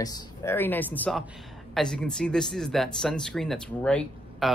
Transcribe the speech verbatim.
Very nice and soft. As you can see, this is that sunscreen that's right